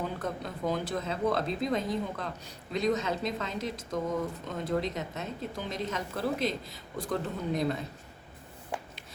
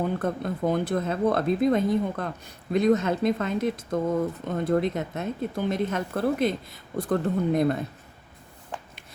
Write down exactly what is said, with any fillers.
Phone का phone जो है वो अभी भी वहीं होगा, will you help me find it. तो जोडी कहता है कि तुम मेरी हेल्प करोगे उसको ढूंढने में।